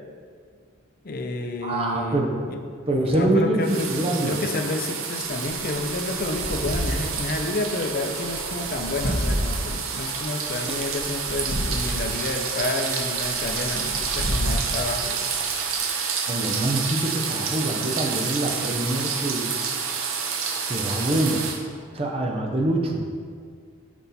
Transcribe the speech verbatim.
Ah, Eh, pero, pero ser pero, pero único creo, es creo que grande. sean versículos también, que son de pronto lo único bueno en esa en esa Biblia, pero el resto no es como tan bueno, o sea, como que no es como mostrar ni de pronto ni la vida del Padre, ni la italiana, entonces no más abajo. Oye, hermano, sí que te estaba jugando también en la Premier que, que era bueno. O sea, además de Lucho.